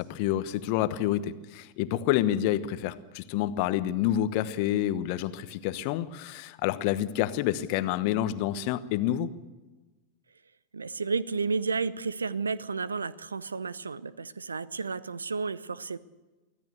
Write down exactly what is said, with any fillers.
Ça priori c'est toujours la priorité. Et pourquoi les médias, ils préfèrent justement parler des nouveaux cafés ou de la gentrification, alors que la vie de quartier, beh, c'est quand même un mélange d'anciens et de nouveaux? Mais c'est vrai que les médias, ils préfèrent mettre en avant la transformation, hein, bah, parce que ça attire l'attention et forcément